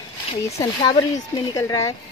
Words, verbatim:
ये सनफ्लावर भी इसमें निकल रहा है।